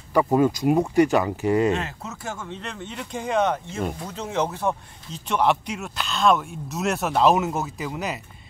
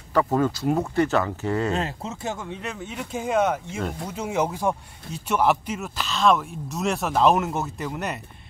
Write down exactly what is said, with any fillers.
딱 보면 중복되지 않게. 네, 그렇게 하고 이러면 이렇게 해야 이 네. 모종이 여기서 이쪽 앞뒤로 다 눈에서 나오는 거기 때문에